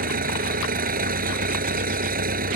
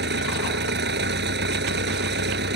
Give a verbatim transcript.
(no speech)